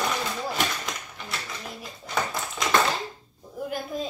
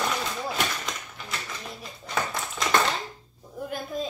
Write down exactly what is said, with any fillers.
boy. And made it like that. We're gonna put it